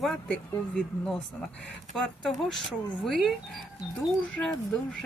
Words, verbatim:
у відносинах, того, що ви дуже-дуже